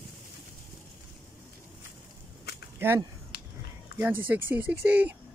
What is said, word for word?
Yan. Yan si Sexy. Sexy.